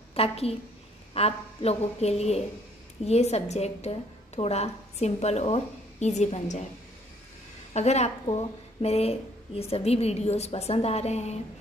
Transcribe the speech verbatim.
ताकि आप लोगों के लिए ये सब्जेक्ट थोड़ा सिंपल और इजी बन जाए। अगर आपको मेरे ये सभी वीडियोस पसंद आ रहे हैं